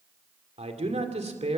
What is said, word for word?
I do not despair